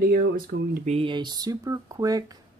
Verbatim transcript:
Video is going to be a super quick